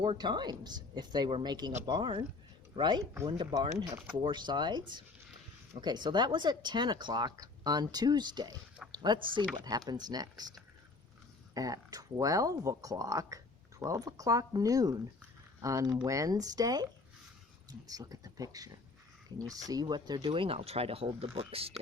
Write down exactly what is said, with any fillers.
four times if they were making a barn, right? Wouldn't a barn have four sides? Okay, so that was at ten o'clock on Tuesday. Let's see what happens next. At twelve o'clock, twelve o'clock noon on Wednesday. Let's look at the picture. Can you see what they're doing? I'll try to hold the book still.